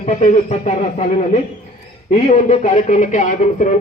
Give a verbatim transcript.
ಇಪ್ಪತ್ತೈದು ಇಪ್ಪತ್ತಾರರ ಸಾಲಿನಲ್ಲಿ ಈ ಒಂದು ಕಾರ್ಯಕ್ರಮಕ್ಕೆ ಆಗಮಿಸಿರುವ